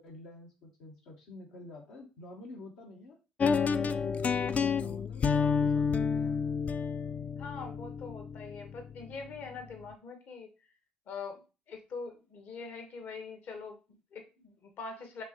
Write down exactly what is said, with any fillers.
Guidelines कुछ instruction निकल जाता है, नॉर्मली होता नहीं है, कभी-कभी ऐसा होता है तो आपके साथ भी होता है? हाँ, वो तो होता ही है, बट ये भी है ना दिमाग में कि अ, एक तो ये है कि भाई चलो एक पांच ही